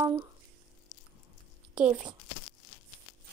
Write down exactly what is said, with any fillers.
Cave.